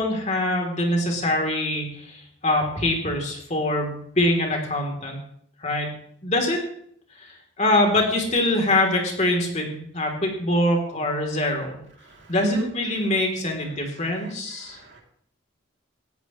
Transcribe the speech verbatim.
don't have the necessary uh, papers for being an accountant, right? Does it? Uh, but you still have experience with uh, QuickBook or Zero. Does it really makes any difference?